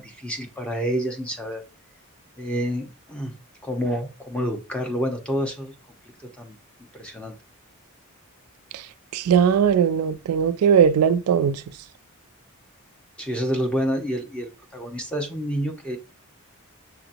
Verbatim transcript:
difícil para ella, sin saber eh, cómo, cómo educarlo. Bueno, todo eso es un conflicto tan impresionante. Claro, no, tengo que verla entonces. Sí, esa es de los buenas. Y el, y el protagonista es un niño que